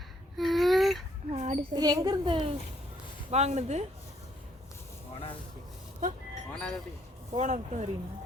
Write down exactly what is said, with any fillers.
இது எங்க இருந்து வாங்குனது? ஓனாகத்தி. ஓனாகத்தி. ஓனாகத்தி வரீங்க.